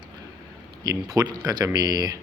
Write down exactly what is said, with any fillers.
Input ก็จะมี